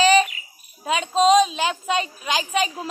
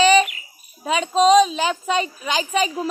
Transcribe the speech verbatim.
धड़ को left side right side घुमा